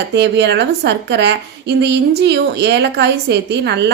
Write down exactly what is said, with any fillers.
தேவையான அளவு சர்க்கரை, இந்த இஞ்சியும் ஏலக்காயும் சேர்த்து நல்லா